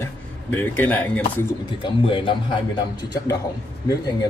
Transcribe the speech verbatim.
Để cái này anh em sử dụng thì cả mười năm, hai mươi năm chứ chắc đã hỏng. Nếu như anh em